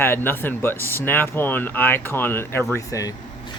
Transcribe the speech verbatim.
had nothing but Snap-on icon and everything.